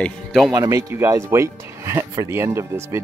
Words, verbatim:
I don't want to make you guys wait for the end of this video.